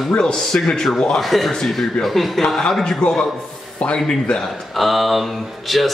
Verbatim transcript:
Real signature walk for C three P O. How did you go about finding that? Um, just